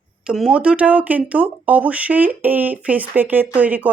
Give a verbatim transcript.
তো মধুটাও কিন্তু অবশ্যই এই ফেস প্যাকে তৈরি